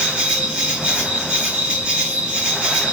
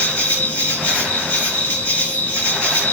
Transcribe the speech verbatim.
(no speech)